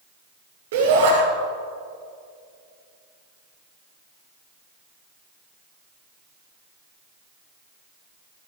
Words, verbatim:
(no speech)